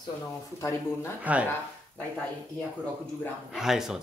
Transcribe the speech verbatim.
そのふたりぶんなだからだいたいにひゃくろくじゅうグラム。はい、そうです。